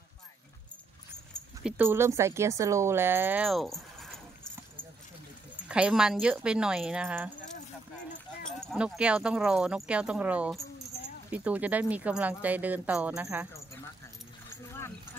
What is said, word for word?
พี่ตูเริ่มใส่เกียร์สโลว์แล้วไขมันเยอะไปหน่อยนะคะนกแก้วต้องรอนกแก้วต้องรอพี่ตูจะได้มีกำลังใจเดินต่อนะคะ